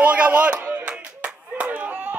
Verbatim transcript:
Only got one.